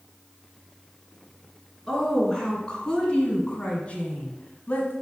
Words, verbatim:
"Oh, how could you?" cried Jane. "Let's